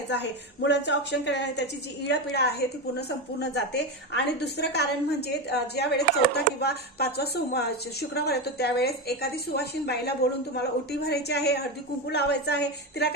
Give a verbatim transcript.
आहे. मुलांचं ऑप्शन केल्याने त्याची जी इडापिडा आहे ती पूर्ण संपूर्ण जाते. आणि दुसरं कारण म्हणजे ज्या वेळेस चौथा किंवा पाचवा सोमवार शुक्रवार येतो त्यावेळेस एखादी सुवासिन बाईला बोलून तुम्हाला ओटी भरायची आहे, हळदी कुंकू लावायचं आहे, तिला